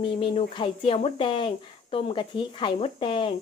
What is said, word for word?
มีเมนูไข่เจียวมดแดงต้มกะทิไข่มดแดง